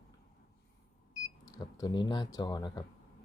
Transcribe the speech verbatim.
ครับตัวนี้หน้าจอนะครับ